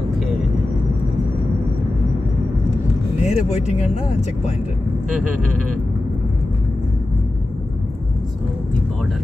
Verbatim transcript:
okay നേരെ പോയിട്ടിങ്ങണ്ട check point so the border